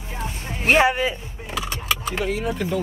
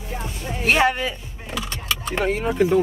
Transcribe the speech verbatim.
We have it. You know, you know, condone.